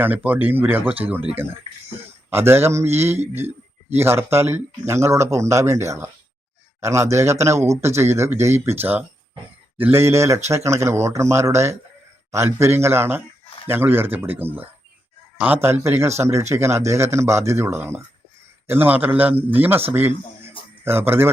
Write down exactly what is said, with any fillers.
ആണിപ്പോൾ ഡീൻ കുര്യാക്കോസ് ചെയ്തുകൊണ്ടിരിക്കുന്നത്. അദ്ദേഹം ഈ ഈ ഹർത്താലിൽ ഞങ്ങളോടൊപ്പം ഉണ്ടാവേണ്ട ആളാണ്. കാരണം അദ്ദേഹത്തിനെ വോട്ട് ചെയ്ത് വിജയിപ്പിച്ച ജില്ലയിലെ ലക്ഷക്കണക്കിന് വോട്ടർമാരുടെ താല്പര്യങ്ങളാണ് ഞങ്ങൾ ഉയർത്തിപ്പിടിക്കുന്നത്. ആ താല്പര്യങ്ങൾ സംരക്ഷിക്കാൻ അദ്ദേഹത്തിന് ബാധ്യതയുള്ളതാണ്. എന്ന് മാത്രമല്ല, നിയമസഭയിൽ പ്രതിപക്ഷ